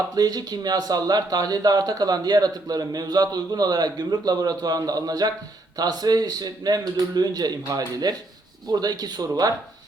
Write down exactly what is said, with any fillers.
Patlayıcı kimyasallar, tahlilde arta kalan diğer atıkların mevzuat uygun olarak gümrük laboratuvarında alınacak Tasfiye İşletme Müdürlüğü'nce imha edilir. Burada iki soru var.